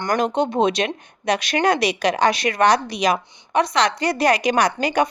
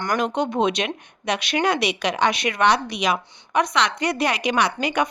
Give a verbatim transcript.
ब्राह्मणों को भोजन दक्षिणा देकर आशीर्वाद दिया और सातवें अध्याय के महात्म्य का